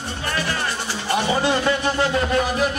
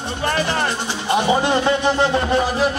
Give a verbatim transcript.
คนอื่นเป็นเจ้าเจ้าเป็นผู้